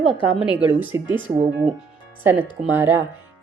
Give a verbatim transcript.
ಕಾಮನೆಗಳು ಸಿದ್ಧಿಸುವವು. Sanatkumara,